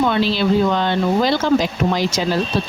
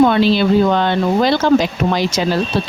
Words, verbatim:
Morning everyone, welcome back to my channel. তো